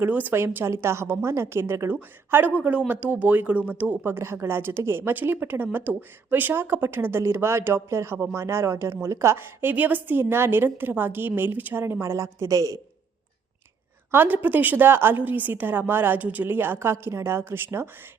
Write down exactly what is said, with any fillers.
ಗಳು ಸ್ವಯಂಚಾಲಿತ ಹವಾಮಾನ ಕೇಂದ್ರಗಳು, ಹಡಗುಗಳು ಮತ್ತು ಬೋಯಿಗಳು ಮತ್ತು ಉಪಗ್ರಹಗಳ ಜೊತೆಗೆ ಮಚಿಲಿಪಟ್ಟಣಂ ಮತ್ತು ವಿಶಾಖಪಟ್ಟಣದಲ್ಲಿರುವ ಡಾಪ್ಲರ್ ಹವಾಮಾನ ರಾಡಾರ್ ಮೂಲಕ ಈ ವ್ಯವಸ್ಥೆಯನ್ನು ನಿರಂತರವಾಗಿ ಮೇಲ್ವಿಚಾರಣೆ ಮಾಡಲಾಗುತ್ತಿದೆ. ಆಂಧ್ರಪ್ರದೇಶದ ಅಲ್ಲೂರಿ ಸೀತಾರಾಮ ರಾಜು ಜಿಲ್ಲೆಯ ಕಾಕಿನಾಡ, ಕೃಷ್ಣ,